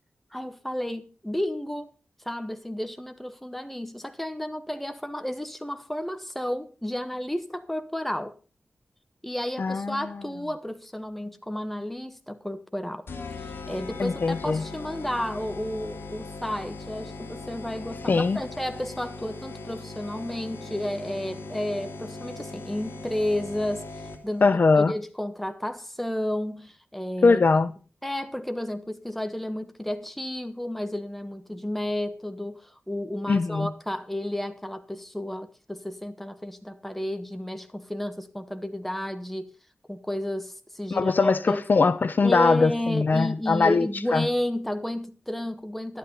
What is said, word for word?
Aí eu falei, bingo, sabe, assim, deixa eu me aprofundar nisso. Só que eu ainda não peguei a forma. Existe uma formação de analista corporal. E aí a pessoa Ah, atua profissionalmente como analista corporal. É, depois eu até entendi. posso te mandar o, o, o site, eu acho que você vai gostar Sim. bastante. Aí a pessoa atua tanto profissionalmente, é, é, é, profissionalmente assim, em empresas, dando consultoria Aham. de contratação. Que É, legal. é, porque, por exemplo, o esquizoide ele é muito criativo, mas ele não é muito de método. O, o Uhum. masoca, ele é aquela pessoa que você senta na frente da parede, mexe com finanças, contabilidade, com coisas Uma pessoa mais sigilosas. profun- É, aprofundada, assim, né? e, e ele Analítica. aguenta, aguenta o tranco, aguenta